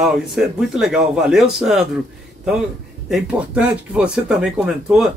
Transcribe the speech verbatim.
Isso é muito legal. Valeu, Sandro. Então, é importante que você também comentou